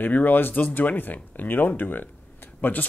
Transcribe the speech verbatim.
Maybe you realize it doesn't do anything and you don't do it. But just